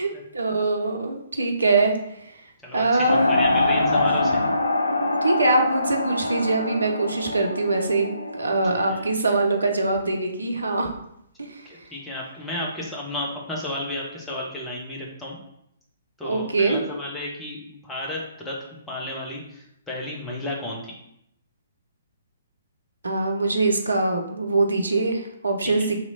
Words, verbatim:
तो ठीक है। चलो अच्छी जानकारियां मिल रही इन सवालों से। ठीक है, आप मुझसे पूछ लीजिए, अभी मैं कोशिश करती हूँ ऐसे ही अ, ठीक है। आपके सवालों का जवाब देने की। हाँ। ठीक है ठीक है, आप मैं आपके स- अपना अपना सवाल भी आपके सवाल के लाइन में ही रखता हूँ। तो ओके। पहला सवाल है कि भारत रत्न पाने वाली पहली महिला कौन थी? अ, मुझे इसका वो दीजिए, ठीक ऑप्शंस है।